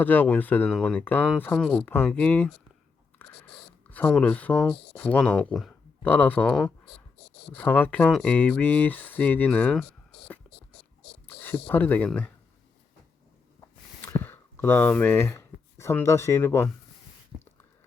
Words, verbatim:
차지하고 있어야 되는 거니까 삼 곱하기 삼으로 해서 구가 나오고, 따라서 사각형 에이비씨디는 십팔이 되겠네. 그 다음에 삼 일 번